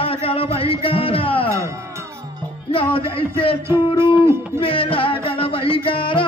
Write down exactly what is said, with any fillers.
गढ़वाई गारा गाँव जैसे शुरू मेला गढ़वाई गारा।